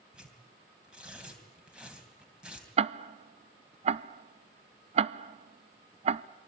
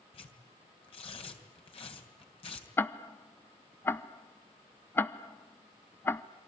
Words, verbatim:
(no speech)